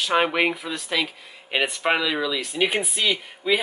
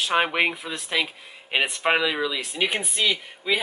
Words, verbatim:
time waiting for this tank, and it's finally released. And you can see we